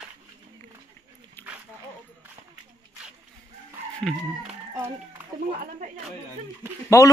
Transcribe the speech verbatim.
Mau